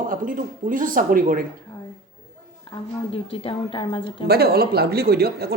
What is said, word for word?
আপুনিতো পুলিচত চাকৰি কৰে। হয়, আপোনাৰ ডিউটিত আহোঁ তাৰ মাজতে বাইদেউ অলপ লাউডলি কৈ দিয়ক।